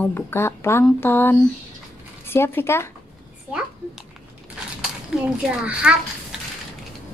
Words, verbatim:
Mau buka plankton. Siap, Vika? Siap. Yang jahat.